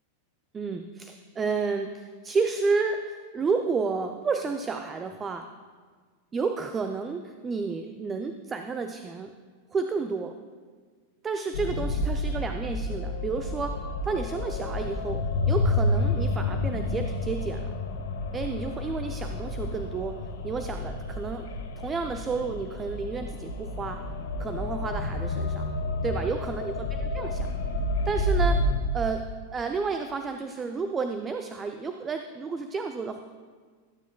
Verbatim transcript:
嗯，嗯，其实如果不生小孩的话，有可能你能攒下的钱会更多。但是这个东西它是一个两面性的，比如说，当你生了小孩以后，有可能你反而变得节制节俭了。哎，你就会因为你想的东西会更多，你会想的可能同样的收入，你可能宁愿自己不花，可能会花在孩子身上，对吧？有可能你会变成这样想。但是呢，呃呃，另外一个方向就是，如果你没有小孩，有呃，如果是这样说的